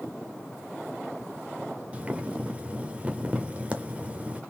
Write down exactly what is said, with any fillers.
(no speech)